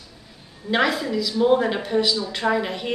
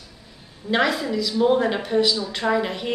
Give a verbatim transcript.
Nathan is more than a personal trainer. He